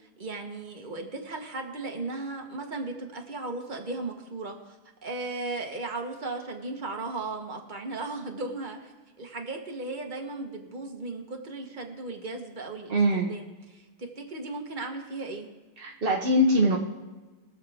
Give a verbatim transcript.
يعني واديتها لحد لإنها مثلًا بتبقى في عروسة إيديها مكسورة، آآ عروسة شادين شعرها، مقطعين لها هدومها، الحاجات اللي هي دايمًا بتبوظ من كتر الشد والجذب أو إمم. الاستخدام، تفتكري دي ممكن أعمل فيها إيه؟ لأ دي أنتِ من